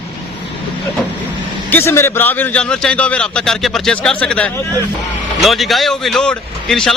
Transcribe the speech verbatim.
ਕਿਸੇ ਮੇਰੇ ਭਰਾ ਵੀ ਨੂੰ ਜਾਨਵਰ ਚਾਹੀਦਾ ਹੋਵੇ ਰਾਬਤਾ ਕਰਕੇ ਪਰਚੇਸ ਕਰ ਸਕਦਾ ਹੈ। ਲੋ ਜੀ ਗਾਏ ਹੋ ਗਈ ਲੋਡ, ਇਨਸ਼ਾਅੱਲਾ